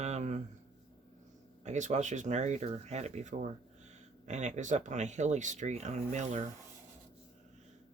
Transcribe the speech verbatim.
Um, I guess while she was married or had it before. And it was up on a hilly street on Miller.